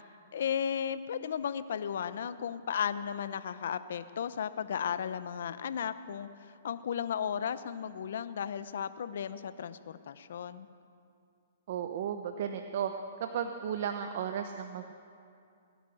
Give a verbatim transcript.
Eh, puwede mo bang ipaliwanag kung paano naman nakakaapekto sa pag-aaral ng mga anak kung ang kulang na oras ng magulang dahil sa problema sa transportasyon? Oo, ba ganito, kapag kulang ang oras ng